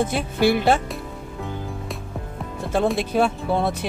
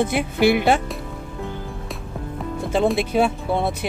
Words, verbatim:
ফিল্ডটা তো চলুন দেখিবা কোন আছে